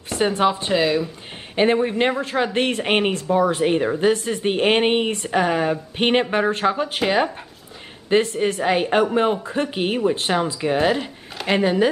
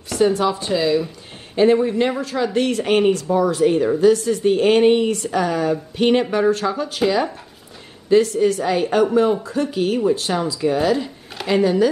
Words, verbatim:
sends off too. And then we've never tried these Annie's bars either. This is the Annie's uh, peanut butter chocolate chip. This is a oatmeal cookie, which sounds good. And then this